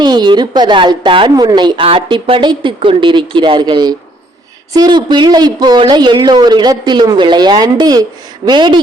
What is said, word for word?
நீ இருப்பதால் தான் உன்னை ஆட்டி படைத்துக் கொண்டிருக்கிறார்கள். சிறு பிள்ளை போல எல்லோரிடத்திலும் விளையாண்டு வேடி